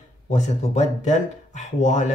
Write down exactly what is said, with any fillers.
وستبدل أحوال